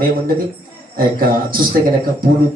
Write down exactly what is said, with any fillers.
ఏమున్నది చూస్తే కనుక పూలు